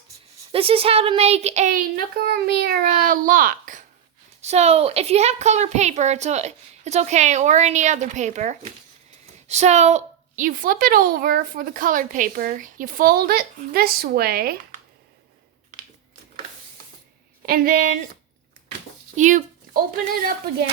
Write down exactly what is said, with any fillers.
This is how to make a Nuka-Ramira lock. So if you have colored paper, it's a, it's okay, or any other paper. So you flip it over for the colored paper. You fold it this way, and then you open it up again.